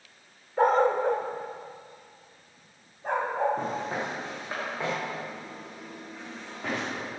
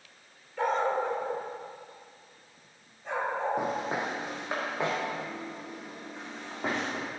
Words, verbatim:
(no speech)